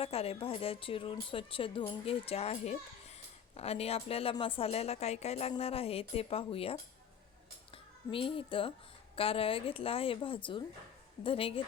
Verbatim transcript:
प्रकारे भाज्या चिरून स्वच्छ धुवून घ्यायच्या आहेत आणि आपल्याला मसाल्याला काय काय लागणार आहे ते पाहूया। मी इथं कारळा घेतला आहे भाजून, धने घेतले